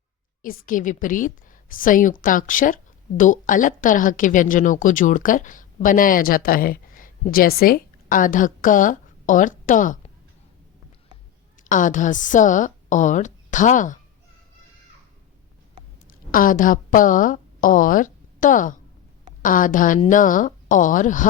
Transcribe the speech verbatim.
इसके विपरीत संयुक्ताक्षर दो अलग तरह के व्यंजनों को जोड़कर बनाया जाता है, जैसे आधा क और त, आधा स और थ, आधा प और त, आधा न और ह।